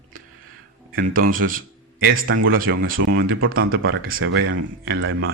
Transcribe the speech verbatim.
Entonces, esta angulación es sumamente importante para que se vean en la imagen.